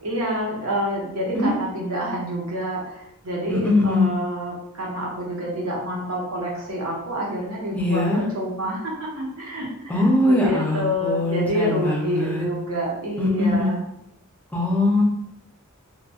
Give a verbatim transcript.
Iya, eee, jadi Mhm. karena pindahan juga, jadi, Mhm mhm. eee, karena aku juga tidak mantau koleksi aku, akhirnya dibuang Iya. percuma. Oh, ya Begitu, ampun, jadi sayang rugi banget. juga, Mhm iya. mhm. Oh.